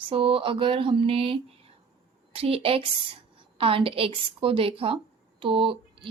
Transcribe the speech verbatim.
सो so, अगर हमने three x and x को देखा तो